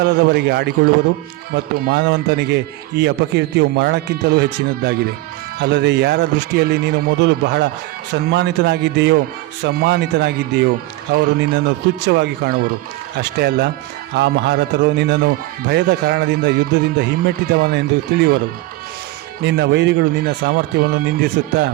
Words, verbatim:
ಕಾಲದವರೆಗೆ ಆಡಿಕೊಳ್ಳುವರು ಮತ್ತು ಮಾನವಂತನಿಗೆ ಈ ಅಪಕೀರ್ತಿಯು ಮರಣಕ್ಕಿಂತಲೂ ಹೆಚ್ಚಿನದ್ದಾಗಿದೆ. ಅಲ್ಲದೆ ಯಾರ ದೃಷ್ಟಿಯಲ್ಲಿ ನೀನು ಮೊದಲು ಬಹಳ ಸನ್ಮಾನಿತನಾಗಿದ್ದೆಯೋ ಸಮ್ಮಾನಿತನಾಗಿದ್ದೆಯೋ ಅವರು ನಿನ್ನನ್ನು ತುಚ್ಛವಾಗಿ ಕಾಣುವರು. ಅಷ್ಟೇ ಅಲ್ಲ, ಆ ಮಹಾರಥರು ನಿನ್ನನ್ನು ಭಯದ ಕಾರಣದಿಂದ ಯುದ್ಧದಿಂದ ಹಿಮ್ಮೆಟ್ಟಿದವನೆಂದು ತಿಳಿಯುವರು. ನಿನ್ನ ವೈರಿಗಳು ನಿನ್ನ ಸಾಮರ್ಥ್ಯವನ್ನು ನಿಂದಿಸುತ್ತಾ